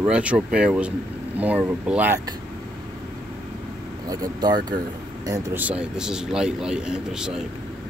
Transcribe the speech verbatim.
The retro pair was more of a black, like a darker anthracite. This is light, light anthracite.